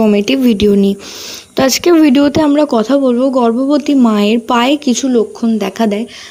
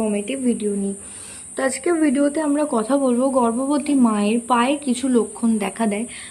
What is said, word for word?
Informative video নিয়ে। তো আজকে ভিডিওতে আমরা কথা বলবো গর্ভবতী মায়ের পায়ে কিছু লক্ষণ দেখা দেয়